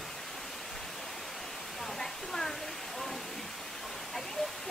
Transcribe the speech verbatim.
Back to mommy. Oh. I think it's